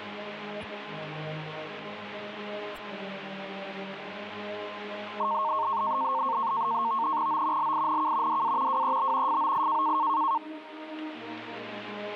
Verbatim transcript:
(no speech)